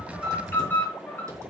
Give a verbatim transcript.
(no speech)